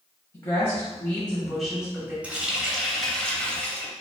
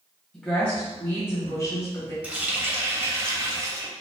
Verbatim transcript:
Grass, weeds, and bushes, but they